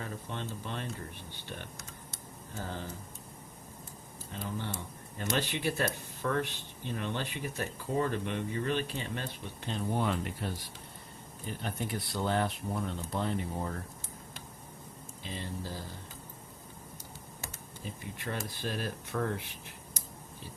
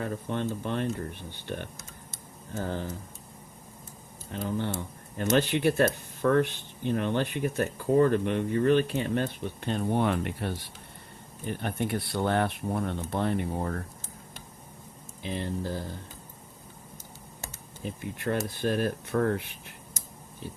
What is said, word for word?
Try to find the binders and stuff. Uh, I don't know. Unless you get that first, you know, unless you get that core to move, you really can't mess with pin one because it, I think it's the last one in the binding order. And uh, if you try to set it first, it